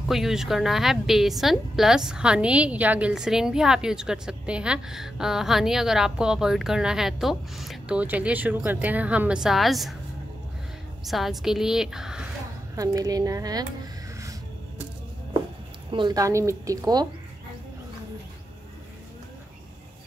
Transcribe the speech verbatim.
को यूज करना है बेसन प्लस हनी या ग्लिसरीन भी आप यूज कर सकते हैं, हनी अगर आपको अवॉइड करना है तो तो चलिए शुरू करते हैं हम मसाज। मसाज के लिए हमें लेना है मुल्तानी मिट्टी को,